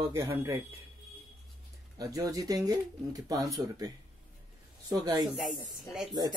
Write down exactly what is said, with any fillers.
Okay hundred, जो जीतेंगे उनके पाँच सौ रुपए। So guys